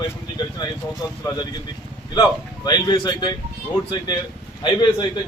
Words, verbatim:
వైపు నుంచి గడిచిన ఐదు సంవత్సరాలు జరిగింది. ఇలా రైల్వేస్ అయితే, రోడ్స్ అయితే, హైవేస్ అయితే